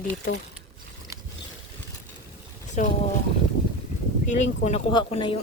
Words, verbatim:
dito. So feeling ko nakuha ko na yung